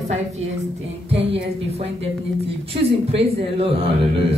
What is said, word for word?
five years and ten years before indefinitely choosing. Praise the Lord. Hallelujah.